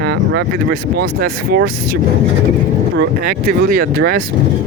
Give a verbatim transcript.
Uh, Rapid Response Task Force to proactively address